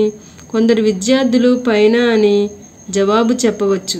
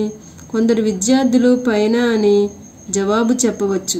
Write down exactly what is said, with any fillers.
కొందరు విద్యార్థులు పైన అని జవాబు చెప్పవచ్చు.